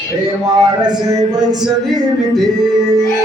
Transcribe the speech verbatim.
प्रेमार से वैसली मिटे